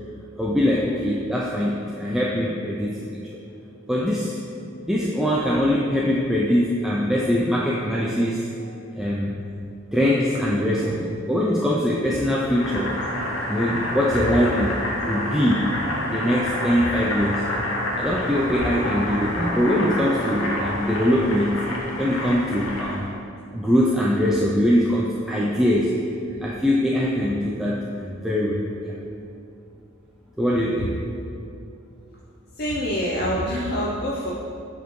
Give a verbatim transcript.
I will be like, okay, that's fine. It can help me predict the future. But this this one can only help me predict, um, let's say, market analysis, um, trends, and the rest of it. But when it comes to a personal future, you know, what your life will be the next ten, five years, I don't feel A I can do it. But when it comes to um, development, when it comes to um, growth and the rest of it, when it comes to ideas, I feel A I can do that very well. Yeah. So what do you think? Same here. I would, I would go for